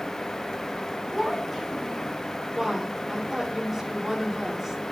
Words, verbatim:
What? Why? I thought you must be one of us.